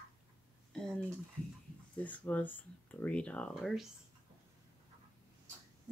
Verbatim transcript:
And this was three dollars.